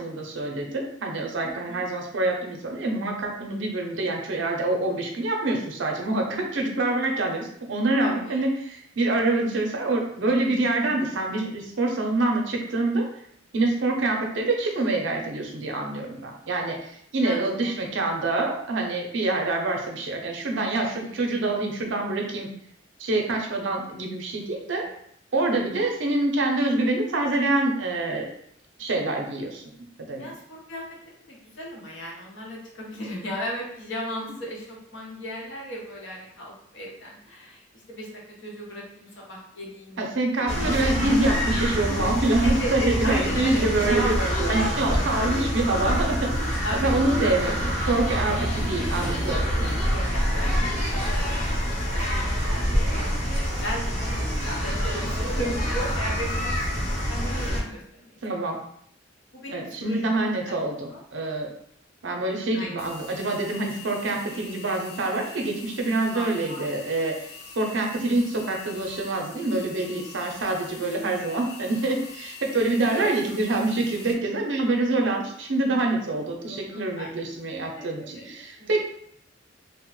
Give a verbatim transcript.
aslında söyledin. Hani, özellikle, hani, her zaman spor yaptığım insanım. E, muhakkak bunun bir bölümde, yani, ço herhâlde o on beş gün yapmıyorsun sadece. Muhakkak çocuklar varken de ona rağmen, hani, bir ara içerisinde o böyle bir yerden de sen bir spor salonundan da çıktığında yine spor kıyafetleriyle çıkmamaya gayret ediyorsun diye anlıyorum ben. Yani, yine o dış mekânda, hani, bir yerler varsa bir şeyler, yani, şuradan ya şu çocuğu da alayım, şuradan bırakayım, şeye kaçmadan gibi bir şey değil de orada bile senin kendi öz güvenini tazeleyen, eee, şeyler giyiyorsun anladığım Ya, kadarıyla. spor kıyafetleri de güzel ama yani onlarla çıkabilirim. Ya, evet, pijamamsı eşofman giyerler ya böyle, hani, kalkıp evden, işte, beş dakika çocuğu bırakayım, sabah geleyim. Ha, senin kastın biraz diz yapmış eşofman filan. Evet, evet, aynen öyle. Düz böyle, hani, çok sarmış bir hava. Zaten onu sevdim. Spor kıyafeti değil anladım. Tamam. Bu benim Evet, şimdi daha psikolojimi net oldu. Eee, ben böyle şey gibi Aynen. anladım. Acaba dedim, hani, spor kıyafetiyle ilgili bazı insanlar var ya, geçmişte biraz da öyleydi. Eee, spor kıyafetiyle hiç sokakta dolaşılmazdı değil mi? Böyle belli sen sadece böyle her zaman, hani, hep böyle bir derler ya ki dirhem bir şekilde gezer. Ben böyle zorlanmıştım. Şimdi daha net oldu. Teşekkür ederim Aynen. netleştirmeyi yaptığın için. Peki